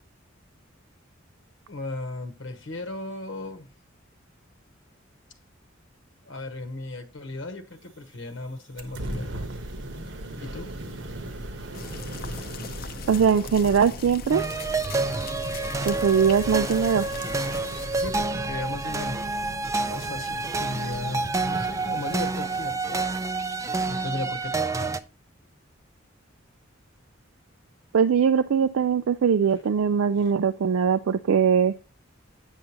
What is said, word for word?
Uh, prefiero. A ver, en mi actualidad yo creo que preferiría nada más tener más dinero. ¿Y tú? O sea, en general siempre preferirías más dinero. Sí, preferiría más dinero. Más fácil. No sé, como más libertad financiera. No tendría por qué trabajar. Pues sí, yo creo que yo también preferiría tener más dinero que nada porque